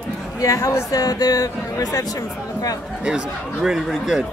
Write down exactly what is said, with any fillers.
Yeah, how was the, the reception from the crowd? It was really, really good.